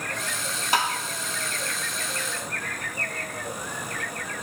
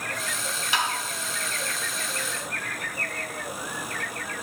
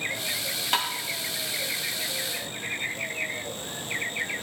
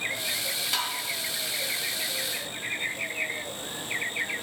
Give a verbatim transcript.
(no speech)